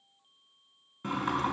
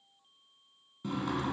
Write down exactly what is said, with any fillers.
(no speech)